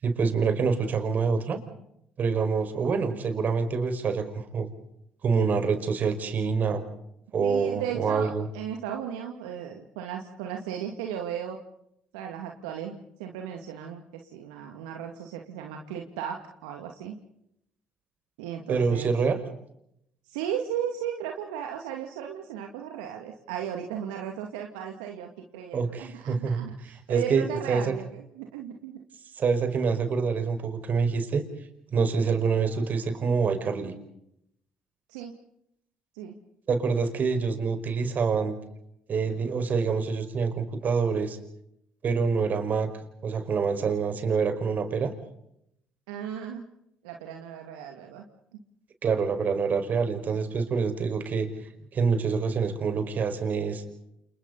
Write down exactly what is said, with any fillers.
Y pues mira que no he escuchado como de otra, pero digamos, o bueno, seguramente pues haya como, como una red social china Sí, o, de o hecho, algo. en Estados Unidos, eh, con las, con las series que yo veo, ¿sabes? Las actuales siempre mencionan que sí, una, una red social que se llama ClipTalk o algo así. Y Pero si es entonces, real, sí, sí, sí, creo que es real. O sea, ellos suelen mencionar cosas reales. Ay, ahorita es una red social falsa y yo aquí ok. creyéndole. Pero Es yo creo que que, es ¿sabes real, a, qué- porque ¿sabes a qué me hace acordar eso un poco que me dijiste? No sé si alguna vez tú tuviste como iCarly. sí, sí. ¿Te acuerdas que ellos no utilizaban, eh, di- o sea, digamos, ellos tenían computadores, pero no era Mac, o sea, con la manzana, sino era con una pera? Ah, la pera no era real, ¿verdad? Claro, la pera no era real. Entonces, pues por eso te digo que, que en muchas ocasiones como lo que hacen es